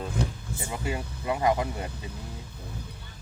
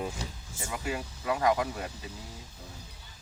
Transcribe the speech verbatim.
เห็นว่าคือรองเท้าคอนเวิร์สเดี๋ยวนี้